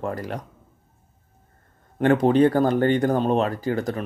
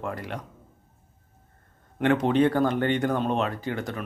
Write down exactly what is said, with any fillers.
പാടില്ല. അങ്ങനെ പൊടിയൊക്കെ നല്ല രീതിയിൽ നമ്മൾ വഴറ്റിയെടുത്തിട്ടുണ്ട്.